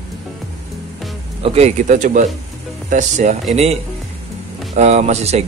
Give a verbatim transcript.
Oke, kita coba tes ya. Ini uh, masih segel.